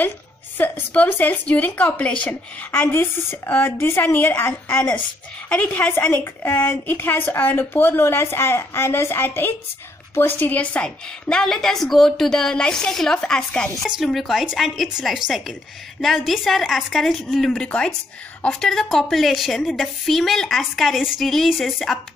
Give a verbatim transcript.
sperm cells during copulation, and this is, uh, these are near anus, and it has an uh, it has a pore known as anus at its posterior side. Now let us go to the life cycle of Ascaris lumbricoids and its life cycle. Now these are Ascaris lumbricoids. After the copulation, the female Ascaris releases up